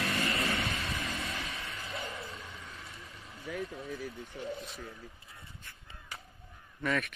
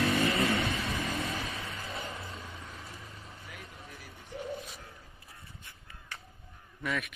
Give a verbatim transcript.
Next.